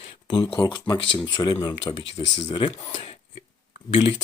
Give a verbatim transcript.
Bunu korkutmak için söylemiyorum tabii ki de sizlere. Birlikte